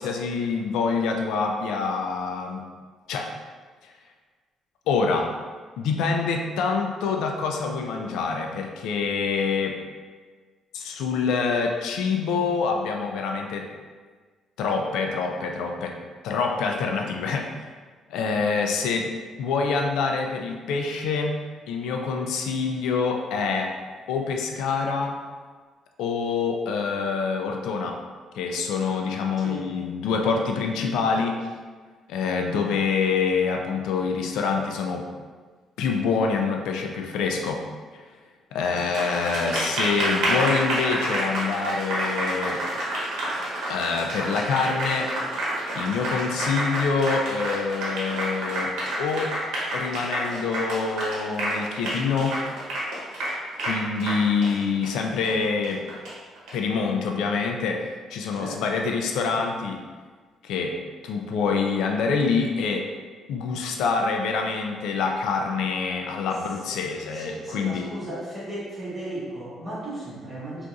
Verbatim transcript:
qualsiasi voglia tu abbia c'è. Ora, dipende tanto da cosa vuoi mangiare, perché sul cibo abbiamo veramente troppe, troppe, troppe, troppe alternative. Eh, se vuoi andare per il pesce, il mio consiglio è o Pescara o eh, Ortona, che sono, diciamo, i due porti principali eh, dove appunto i ristoranti sono più buoni, hanno il pesce più fresco. Eh, se vuoi invece andare eh, per la carne, il mio consiglio eh, o rimanendo nel Chietino, quindi sempre per i monti ovviamente, ci sono svariati ristoranti che tu puoi andare lì e gustare veramente la carne all'abruzzese, quindi Scusa, Fede- Federico, ma tu sempre mangi